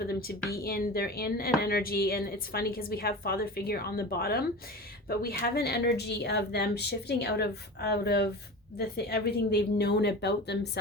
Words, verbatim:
for them to be in. They're in an energy, and it's funny because we have father figure on the bottom, but we have an energy of them shifting out of out of the th- everything they've known about themselves.